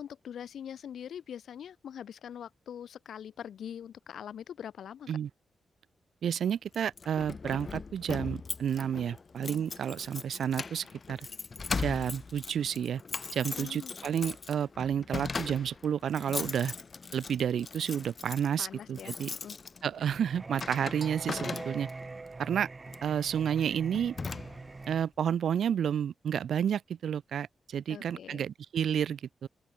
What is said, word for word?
Untuk durasinya sendiri biasanya menghabiskan waktu sekali pergi untuk ke alam itu berapa lama, Kak? Mhm. Biasanya kita, eee, berangkat tuh jam enam ya, paling kalau sampai sana tuh sekitar jam tujuh sih ya. Jam tujuh tuh Mmm. paling, eee, paling telat tuh jam sepuluh karena kalau udah lebih dari itu sih udah panas Panas gitu. ya? Jadi Mhm. heeh, mataharinya sih sebetulnya. Karena, eee, sungainya ini, eee, pohon-pohonnya belum nggak banyak gitu loh, Kak. Jadi kan Oke. agak di hilir gitu.